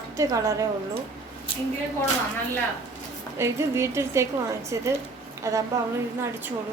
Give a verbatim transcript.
ഒറ്റ കളറേ ഉള്ളൂ. ഇത് വീട്ടിലത്തേക്ക് വാങ്ങിച്ചത്. അതാകുമ്പോൾ അവൾ ഇരുന്ന് അടിച്ചോളൂ.